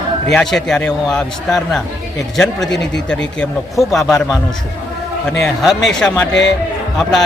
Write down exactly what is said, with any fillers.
રહ્યા છે, ત્યારે હું આ વિસ્તારના એક જનપ્રતિનિધિ તરીકે એમનો ખૂબ આભાર માનું છું અને હંમેશા માટે આપણા